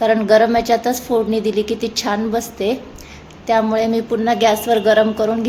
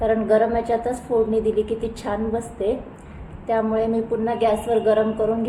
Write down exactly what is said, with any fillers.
कारण गरम याच्यातच फोडणी दिली की ती छान बसते. त्यामुळे मी पुन्हा गॅसवर गरम करून